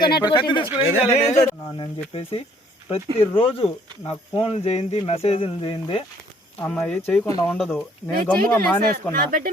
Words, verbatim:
అని చెప్పేసి ప్రతిరోజు నాకు ఫోన్ చేయింది, మెసేజ్లు చేయింది. అమ్మాయి చేయకుండా ఉండదు. నేను గమ్ముగా మానేసుకున్నా.